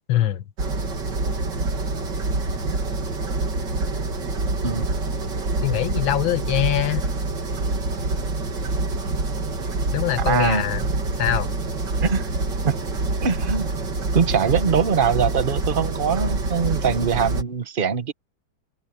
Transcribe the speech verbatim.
Ừ. Suy nghĩ gì lâu nữa rồi cha. Đúng là con À, gà. Sao? cũng chả biết đố cái nào giờ, tôi tôi không có dành về hàm xẻng này kia.